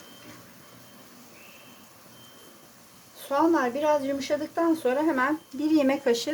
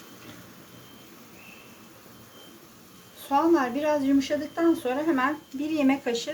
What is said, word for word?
Soğanlar biraz yumuşadıktan sonra hemen bir yemek kaşığı